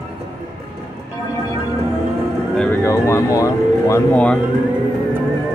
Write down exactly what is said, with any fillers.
There we go, one more, one more.